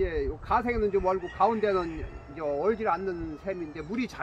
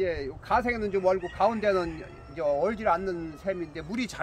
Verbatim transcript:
예, 가생에는 좀 얼고 가운데는 이제 얼질 않는 셈인데 물이 잘